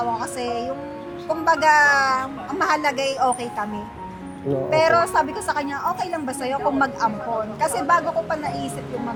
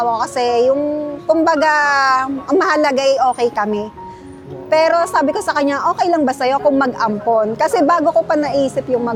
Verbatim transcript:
Kasi yung, kumbaga, ang mahalaga ay okay kami. Pero sabi ko sa kanya, okay lang ba sa'yo kung mag-ampon? Kasi bago ko pa naisip yung mag